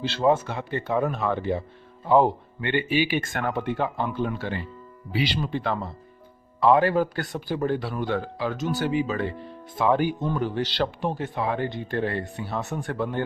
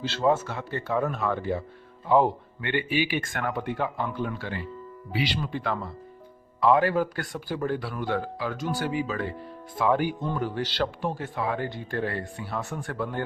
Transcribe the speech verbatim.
विश्वासघात के कारण हार गया। आओ मेरे एक एक सेनापति का आंकलन करें। भीष्म पितामह, आर्यव्रत के सबसे बड़े धनुर्धर, अर्जुन से भी बड़े, सारी उम्र वे शब्दों के सहारे जीते रहे, सिंहासन से बंधे